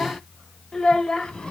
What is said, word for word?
la la